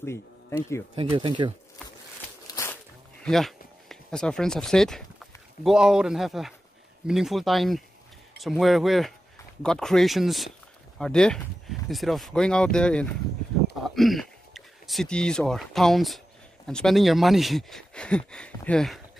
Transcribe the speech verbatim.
Thank you. Thank you. Thank you. Yeah, as our friends have said, go out and have a meaningful time somewhere where God creations are there, instead of going out there in uh, cities or towns and spending your money yeah,